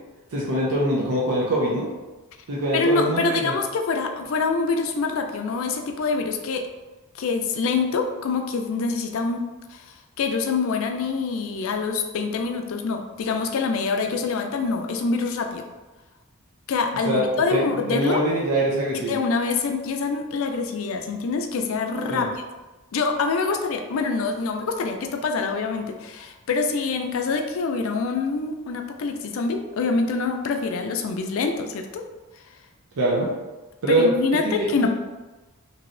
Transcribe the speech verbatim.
Se descubrió en todo el mundo, como con el COVID, ¿no? Se descubrió en Pero todo el no, pero mundo y digamos que fuera, fuera un virus más rápido, ¿no? Ese tipo de virus que, que es lento, como que necesita un- que ellos se mueran y a los veinte minutos, no. Digamos que a la media hora ellos se levantan, no. Es un virus rápido. Que a- o al sea, momento de te, te morderlo, muerde y ya eres de agresivo. una vez empiezan la agresividad, ¿sí entiendes? Que sea rápido. Sí. Yo, a mí me gustaría, bueno, no, no me gustaría que esto pasara, obviamente, pero si en caso de que hubiera un, un apocalipsis zombie, obviamente uno prefiere a los zombies lentos, ¿cierto? Claro. Pero Pero es imagínate que que no.